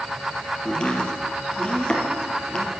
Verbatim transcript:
(no speech)